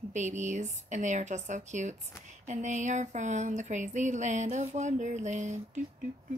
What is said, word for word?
babies, and they are just so cute. And they are from the crazy land of Wonderland. Doo, doo, doo.